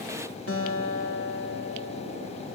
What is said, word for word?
(no speech)